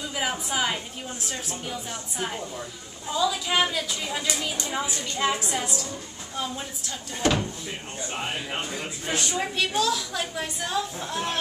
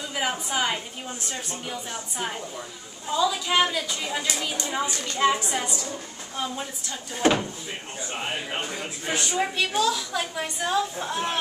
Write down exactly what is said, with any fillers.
move it outside if you want to serve some meals outside. All the cabinetry underneath can also be accessed um, when it's tucked away. For short people like myself, uh,